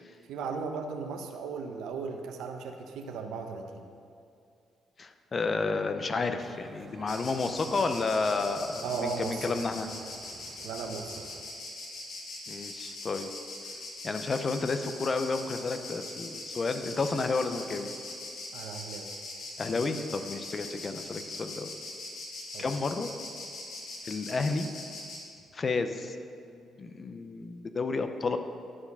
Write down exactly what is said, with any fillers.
في معلومة برضه إن مصر أول أول كأس عالم شاركت فيه كانت أربعة وتلاتين. آه مش عارف يعني دي معلومة موثقة ولا من ك- من كلامنا احنا؟ لا لا موسى. ماشي طيب. يعني مش عارف لو انت دايس في الكورة قوي بقى ممكن اسألك سؤال، انت اصلا اهلاوي ولا زملكاوي؟ أنا أهلاوي. اهلاوي؟ طب ماشي تيجي تشجعني اسألك السؤال ده. كم مرة الاهلي فاز بدوري ابطال